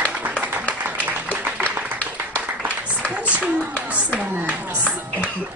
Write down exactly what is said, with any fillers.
Special Sex.